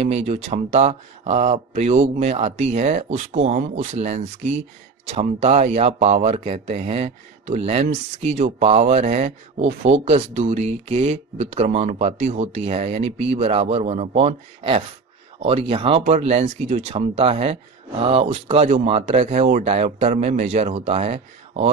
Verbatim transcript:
में जो क्षमता प्रयोग में आती है उसको हम उस लेंस की क्षमता या पावर कहते हैं। तो लेंस की जो पावर है वो फोकस दूरी के व्युत्क्रमानुपाती होती है, यानी P बराबर वन अपॉन एफ। और यहाँ पर लेंस की जो क्षमता है आ, उसका जो मात्रक है वो डायोप्टर में मेजर होता है। और